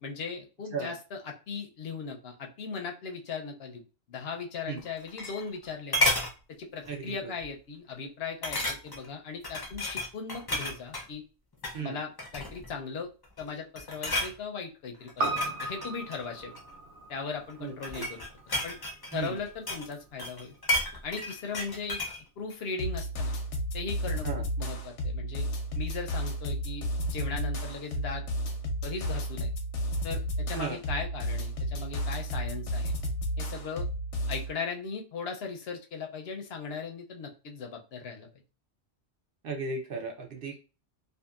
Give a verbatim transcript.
म्हणजे खूप अच्छा. जास्त अति लिहू नका. अति मनातले विचार नका लिहू. दहा हं. विचारांच्या ऐवजी दोन विचार लिहा. त्याची अगदी प्रतिक्रिया काय बरोबर. येती, अभिप्राय काय येतो ते बघा आणि त्यातून शिकून मग पुढे जा, की हं. मला काहीतरी चांगलं समाजात पसरवायचंय का वाईट काहीतरी पसरवायचंय हे तुम्ही ठरवा शेवटी. त्यावर आपण कंट्रोल नाही करू शकत. पण हं. ठरवलं तर तुमचाच फायदा होईल. आणि तिसरं म्हणजे एक प्रूफ रीडिंग असतं ना, तेही करणं हां. खूप महत्वाचं आहे. म्हणजे मी जर सांगतोय, की जेवणानंतर लगेच दात कधीच घासू नये. तर त्याच्यामागे हां. काय कारण आहे? त्याच्यामागे काय सायन्स आहे? हे सगळं ऐकणाऱ्यांनीही थोडासा रिसर्च केला पाहिजे आणि सांगणाऱ्यांनी तर नक्कीच जबाबदार राहायला पाहिजे. अगदी खरं. अगदी